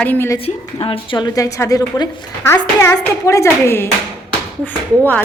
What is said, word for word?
বাড়ি মেলেছি আর চলো যাই ছাদের উপরে। আস্তে আস্তে পড়ে যাবে। উফ ও